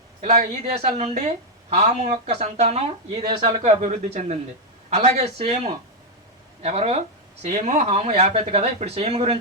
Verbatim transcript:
ఇలా ఈ దేశాల నుండి హాము యొక్క సంతానం ఈ దేశాలకు అభివృద్ధి చెందింది. అలాగే సేము, ఎవరు సేము హాము యాపెత్ కదా. ఇప్పుడు సేము గురించి